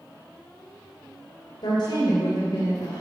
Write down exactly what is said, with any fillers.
D'Artagnan would have been at the